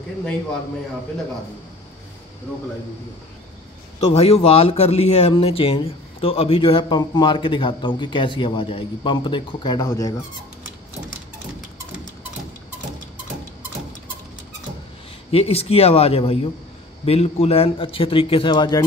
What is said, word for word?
नई वाल मैं यहाँ पे लगा दूँ। रोक लाई वीडियो। तो भाई वाल कर ली है हमने चेंज। तो अभी जो है पंप मार के दिखाता हूँ कि कैसी आवाज़ आएगी। पंप देखो कैडा हो जाएगा। ये इसकी आवाज़ है भाइयों, बिल्कुल एन अच्छे तरीके से आवाज़